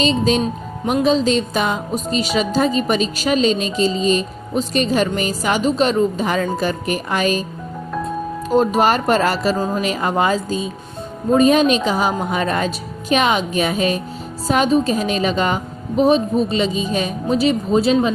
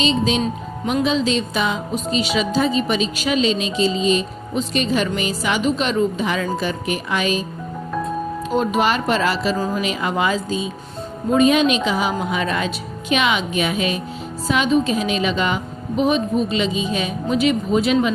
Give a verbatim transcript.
एक दिन मंगल देवता उसकी श्रद्धा की परीक्षा लेने के लिए उसके घर में साधु का रूप धारण करके आए और द्वार पर आकर उन्होंने आवाज दी। बुढ़िया ने कहा, महाराज क्या आज्ञा है? साधु कहने लगा, बहुत भूख लगी है, मुझे भोजन बना